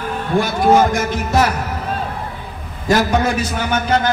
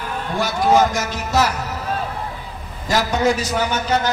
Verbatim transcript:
buat keluarga kita yang perlu diselamatkan.